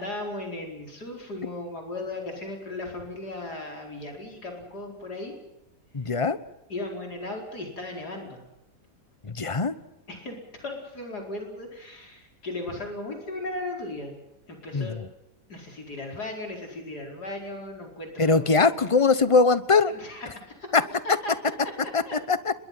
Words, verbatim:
estábamos en el sur, fuimos, me acuerdo, de vacaciones con la familia Villarrica, Pucón, por ahí. ¿Ya? Íbamos en el auto y estaba nevando. ¿Ya? Entonces me acuerdo que le pasó algo muy similar a la tuya. Empezó, necesito ir al baño, necesito ir al baño, no encuentro... Pero qué asco, ¿cómo no se puede aguantar?